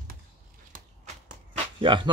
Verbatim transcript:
Ja,